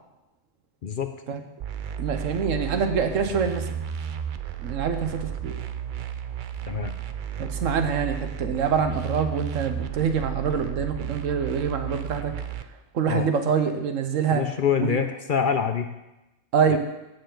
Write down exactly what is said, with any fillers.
بالظبط. فاهم؟ ما فاهمني يعني عندك كلاش رويال مثلا من الالعاب اللي كان فاتت كتير. تمام. لو تسمع عنها يعني كانت اللي عباره عن ابراج وانت بتهجم على الابراج اللي قدامك قدام بيهجم على الابراج بتاعتك، كل واحد ليه بطايق بينزلها. كلاش رويال اللي هي تحسها قلعه دي. ايوه